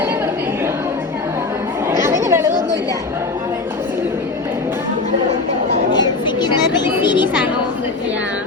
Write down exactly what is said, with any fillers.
അതിന് വെള്ളമൊന്നുമില്ല. സീരീസ് ആണോ?